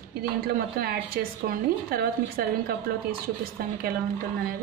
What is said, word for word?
ఇది ఇంట్లో మొత్తం యాడ్ చేసుకోండి. తర్వాత మీకు సర్వింగ్ కప్లో తీసి చూపిస్తాను మీకు ఎలా ఉంటుందనేది.